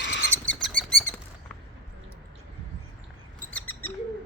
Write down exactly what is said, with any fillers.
(no speech)